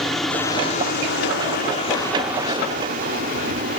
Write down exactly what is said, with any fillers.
(no speech)